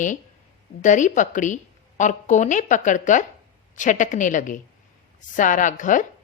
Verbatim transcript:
दरी पकड़ी और कोने पकड़कर छटकने लगे। सारा घर